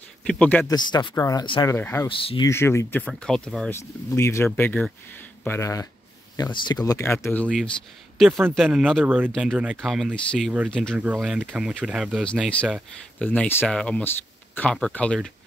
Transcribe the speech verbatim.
people get this stuff growing outside of their house. Usually different cultivars, leaves are bigger, but uh, yeah, let's take a look at those leaves. Different than another rhododendron I commonly see, Rhododendron Grolandicum, which would have those nice, uh, those nice, uh, almost copper-colored